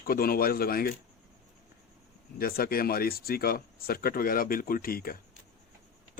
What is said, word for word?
को दोनों वायर्स लगाएंगे। जैसा कि हमारी हिस्ट्री का सर्किट वगैरह बिल्कुल ठीक है।